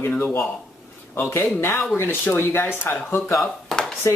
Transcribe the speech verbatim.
into the wall. Okay, now we're going to show you guys how to hook up, say